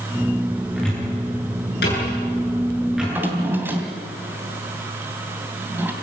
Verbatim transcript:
(no speech)